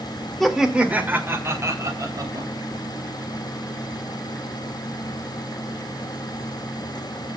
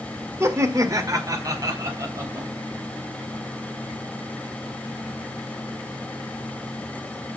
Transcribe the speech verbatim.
(no speech)